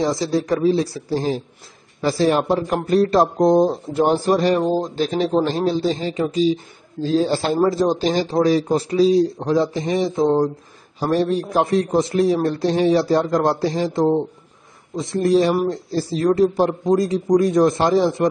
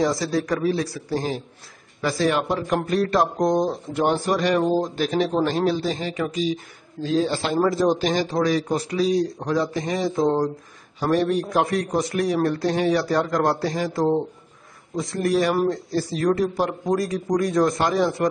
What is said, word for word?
यहाँ से देखकर भी लिख सकते हैं। वैसे यहाँ पर कंप्लीट आपको जो आंसर है वो देखने को नहीं मिलते हैं, क्योंकि ये असाइनमेंट जो होते हैं थोड़े कॉस्टली हो जाते हैं, तो हमें भी काफ़ी कॉस्टली ये मिलते हैं या तैयार करवाते हैं, तो इसलिए हम इस यूट्यूब पर पूरी की पूरी जो सारे आंसर